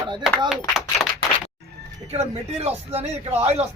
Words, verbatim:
అదే కాదు, ఇక్కడ మెటీరియల్ వస్తుందని, ఇక్కడ ఆయిల్ వస్తుంది.